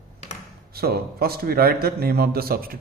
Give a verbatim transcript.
So first we write the name of the substitute.